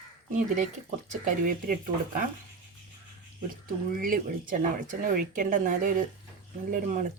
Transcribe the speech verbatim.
ഇനി ഇതിലേക്ക് കുറച്ച് കരിവേപ്പില ഇട്ട് കൊടുക്കാം. ഒരു തുള്ളി വെളിച്ചെണ്ണ വെളിച്ചെണ്ണ ഒഴിക്കേണ്ട, എന്നാലും ഒരു നല്ലൊരു മണ